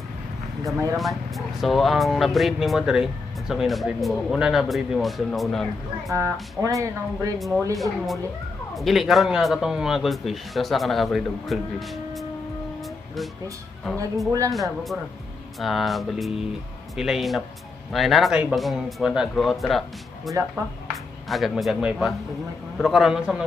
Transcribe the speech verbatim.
Gamay raman. So ang na-breed nimo dire, unsa may na-breed mo? Una na-breed mo so nauna. Ah, uh, una yun ang breed muli gud muli. Dili karon nga katong mga goldfish, kasi ka naka-breed og goldfish. Goldfish? Ang naging bulan ra bako ra. Ah, bali pilay na ay nara kay bagong kwanta grow out ra. Wala pa. Agag magagmay pa. Ah, pero karon unsa